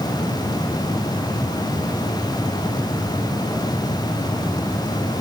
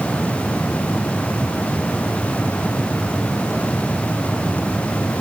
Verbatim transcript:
(no speech)